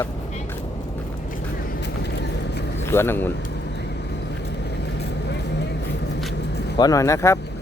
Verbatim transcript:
สวนองุ่นขอหน่อยนะครับ